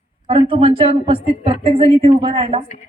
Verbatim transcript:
परंतु मंचावर उपस्थित प्रत्येक जण इथे उभा राहिला.